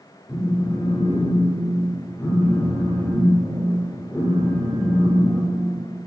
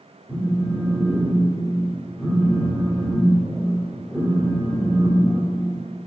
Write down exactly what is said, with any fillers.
(no speech)